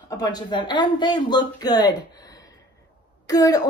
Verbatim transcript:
a bunch of them, and they look good. Good